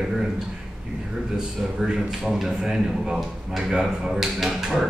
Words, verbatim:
And you heard this uh, version of the song Nathaniel about my Godfather, Nat Hart.